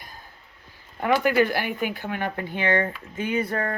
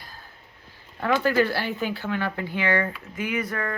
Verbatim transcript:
I don't think there's anything coming up in here. These are